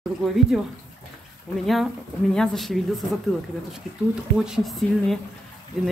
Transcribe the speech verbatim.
Другое видео. У меня, у меня зашевелился затылок, ребятушки. Тут очень сильные